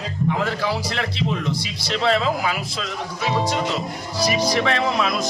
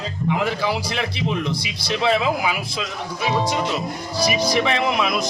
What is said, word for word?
আমাদের কাউন্সিলর কি বললো, শিব সেবা এবং মানুষ দুটোই হচ্ছিল তো, শিব সেবা এবং মানুষ